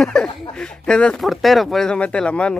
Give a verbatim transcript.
Ese es portero, por eso mete la mano.